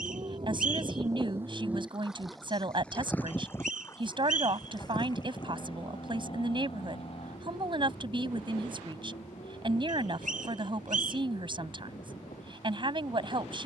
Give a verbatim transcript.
As soon as he knew she was going to settle at Testbridge, he started off to find, if possible, a place in the neighborhood, humble enough to be within his reach, and near enough for the hope of seeing her sometimes, and having what help she